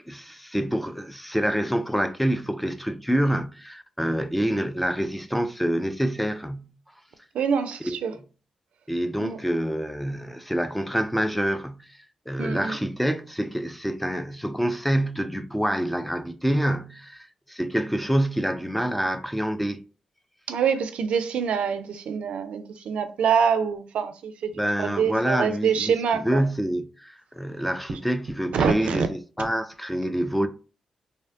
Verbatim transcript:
c'est pour, c'est la raison pour laquelle il faut que les structures euh, aient une- la résistance euh, nécessaire. Oui, non, c'est Et, sûr. et donc, euh, c'est la contrainte majeure. Euh, Mhm. L'architecte, c'est que- c'est un, ce concept du poids et de la gravité, hein, c'est quelque chose qu'il a du mal à appréhender. Ah oui, parce qu'il dessine à, il dessine à, il dessine à plat ou, enfin, s'il fait du Ben trois D, ça voilà, reste des lui, lui ce qu'il schémas, veut, quoi. c'est euh, l'architecte, il veut créer des espaces, créer des volets